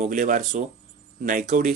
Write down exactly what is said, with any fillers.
Mughal-e वारसो, Naikwadi